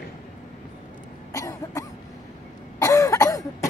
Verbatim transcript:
(no speech)